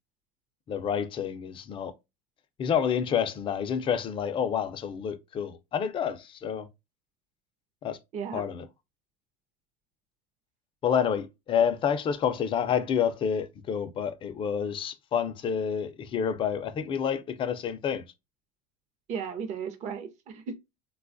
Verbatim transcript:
The writing is not. He's not really interested in that. He's interested in like, oh wow, this will look cool, and it does. So that's Yeah. part of it. Well, anyway, um, thanks for this conversation. I, I do have to go, but it was fun to hear about. I think we like the kind of same things. Yeah, we do. It's great.